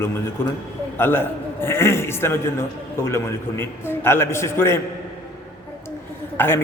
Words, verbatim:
মঞ্জুর করুন আল্লাহ, ইসলামের জন্য কবুল মঞ্জুর করুন আল্লাহ। বিশেষ করে আগামী